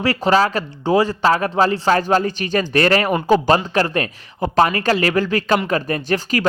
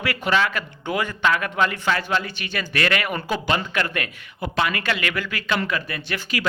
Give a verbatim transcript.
भी खुराक डोज ताकत वाली साइज वाली चीजें दे रहे हैं उनको बंद कर दें और पानी का लेवल भी कम कर दें, जिसकी